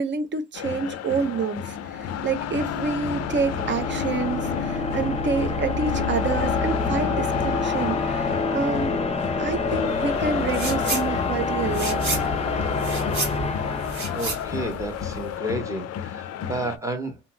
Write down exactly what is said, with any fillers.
willing to change old norms. Like if we take actions and take, uh, teach others and fight discrimination, um, I think we can reduce inequality a lot. Okay, that's encouraging. But and